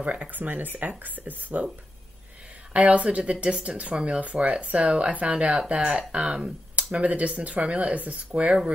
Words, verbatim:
over x minus x is slope. I also did the distance formula for it. So I found out that, um, remember the distance formula is the square root